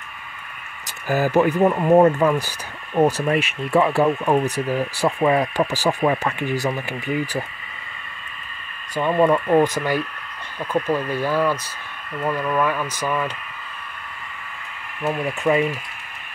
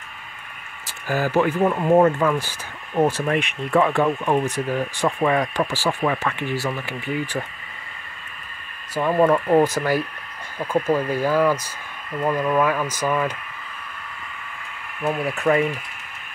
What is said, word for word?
Uh, but if you want a more advanced automation, you've got to go over to the software, proper software packages on the computer. So I want to automate a couple of the yards, the one on the right hand side, one with a crane